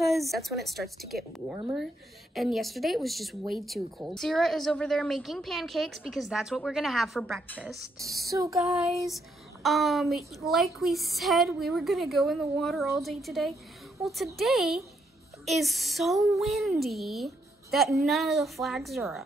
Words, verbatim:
because that's when it starts to get warmer. And yesterday it was just way too cold. Sierra is over there making pancakes because that's what we're gonna have for breakfast. So guys, um, like we said, we were gonna go in the water all day today. Well, today is so windy that none of the flags are up.